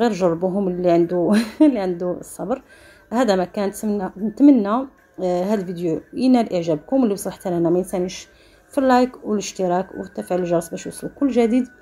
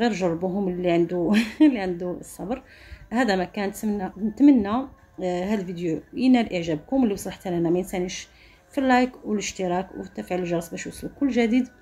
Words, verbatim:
غير جربوهم اللي عنده اللي عنده الصبر. هذا ما كان. نتمنى هذا الفيديو ينال اعجابكم. اللي وصل حتى لهنا ما ينسانيش في اللايك والاشتراك وتفعيل الجرس باش يوصلوا كل جديد.